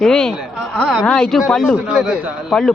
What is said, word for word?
ఏమి ఇటు పళ్ళు పళ్ళు